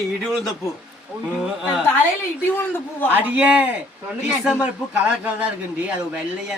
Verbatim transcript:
இடி விழுந்த பூ தலையில இடி விழுந்த பூ அடியே டிசம்பர் பூ கலர் கலரா இருக்குண்டி அது வெள்ளையா